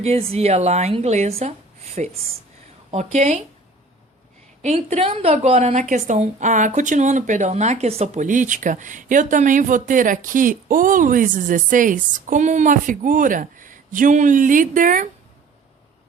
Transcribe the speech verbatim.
burguesia lá inglesa fez, ok? Entrando agora na questão, ah, continuando, perdão, na questão política, eu também vou ter aqui o Luís dezesseis como uma figura de um líder